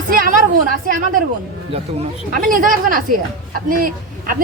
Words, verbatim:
আমার বোন আছে, আমাদের বোন, আমি নিজের একজন আছি। আপনি আপনি